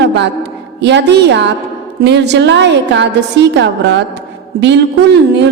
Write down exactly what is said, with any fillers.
बात, यदि आप निर्जला एकादशी का व्रत बिल्कुल